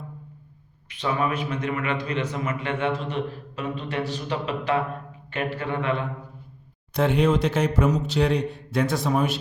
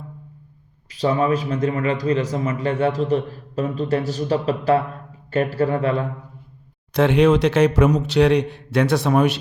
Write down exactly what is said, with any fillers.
समावेश मंत्रिमंडळात होईल असं म्हटलं जात होतं, परंतु त्यांचासुद्धा पत्ता कट करण्यात आला. तर हे होते काही प्रमुख चेहरे ज्यांचा समावेश